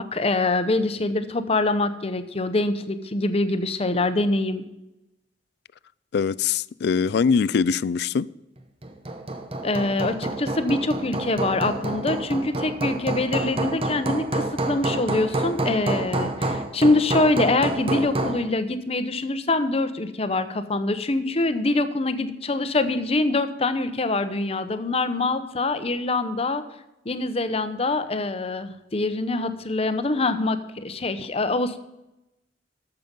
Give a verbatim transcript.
eee, belli şeyleri toparlamak gerekiyor. Denklik gibi gibi şeyler, deneyim. Evet. Ee, hangi ülkeyi düşünmüştün? Eee, açıkçası birçok ülke var aklımda. Çünkü tek bir ülke belirlediğinde kendini kısıtlamış oluyorsun. Eee, şimdi şöyle, eğer ki dil okuluyla gitmeyi düşünürsem dört ülke var kafamda. Çünkü dil okuluna gidip çalışabileceğin dört tane ülke var dünyada. Bunlar Malta, İrlanda, Yeni Zelanda, eee, diğerini hatırlayamadım. Ha, mak şey, Ağustos